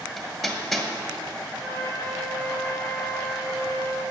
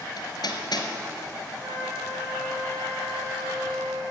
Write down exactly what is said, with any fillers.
(no speech)